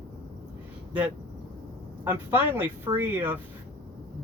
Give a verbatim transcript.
that I'm finally free of